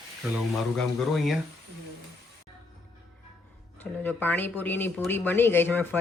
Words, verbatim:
ચલો હું મારું કામ કરું અહીંયા. ચલો જો પાણીપુરીની પૂરી બની ગઈ છે.